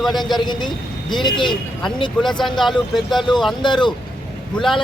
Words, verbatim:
ఇవ్వడం జరిగింది. దీనికి అన్ని కుల సంఘాలు పెద్దలు అందరూ కులాల